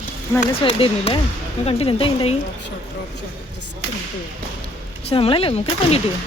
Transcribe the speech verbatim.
നല്ല ശ്രദ്ധയിരുന്നില്ലേ? ഞാൻ കണ്ടില്ല. എന്താ ഉണ്ടായി? പക്ഷെ നമ്മളല്ലേ നമുക്ക് കണ്ടിട്ട്